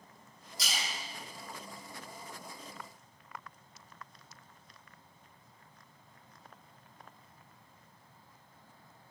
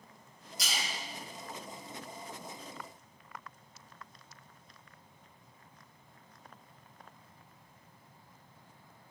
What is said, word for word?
(no speech)